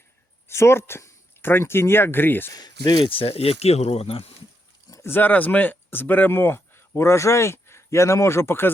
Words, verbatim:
Сорт Фронтіньяк Гріз. Дивіться, які грона. Зараз ми зберемо урожай. Я не можу показати.